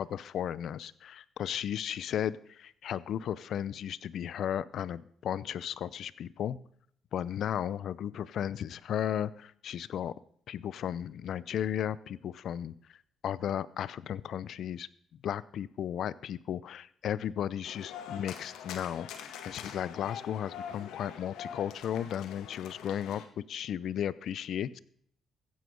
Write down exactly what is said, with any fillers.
other foreigners, because she she said her group of friends used to be her and a bunch of Scottish people, but now her group of friends is her. She's got people from Nigeria, people from other African countries, black people, white people. Everybody's just mixed now. And she's like, Glasgow has become quite multicultural than when she was growing up, which she really appreciates.